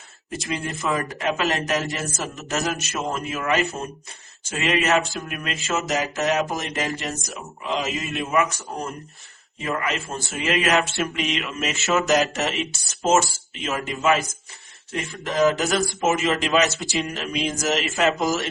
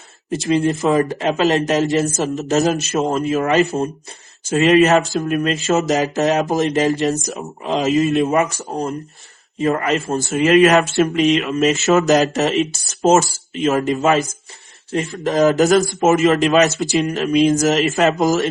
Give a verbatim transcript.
which means if uh, Apple Intelligence doesn't show on your iPhone. So here you have to simply make sure that uh, Apple Intelligence uh, usually works on your iPhone. So here you have to simply make sure that uh, it supports your device. So if it uh, doesn't support your device, which in, means uh, if Apple